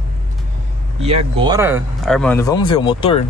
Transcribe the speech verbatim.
E agora, Armando, vamos ver o motor?